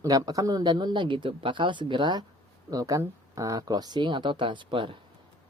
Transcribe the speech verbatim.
nggak akan menunda-nunda gitu, bakal segera melakukan uh, closing atau transfer.